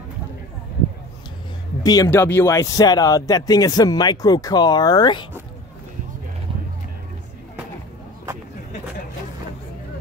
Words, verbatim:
B M W, I said, uh, that thing is a micro car.